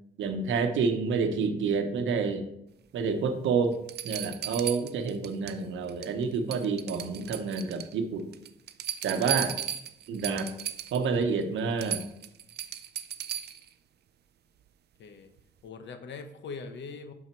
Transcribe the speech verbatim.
อย่างแท้จริงไม่ได้ขี้เกียจไม่ได้ไม่ได้คดโกงเนี่ยแหละเขาจะเห็นผลงานของเราอันนี้คือข้อดีของทำงานกับญี่ปุ่นแต่ว่าดักเพราะมันละเอียดมากโอเคโอ้แต่ไม่ได้คุยกับพี่